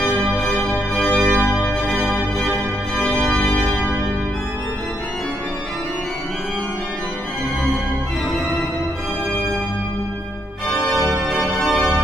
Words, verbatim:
(no speech)